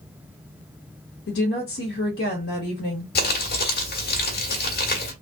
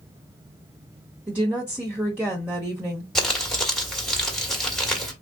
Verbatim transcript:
I did not see her again that evening.